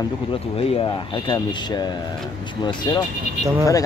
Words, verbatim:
عندكم دلوقتي وهي حالتها مش مش مؤثره. تمام.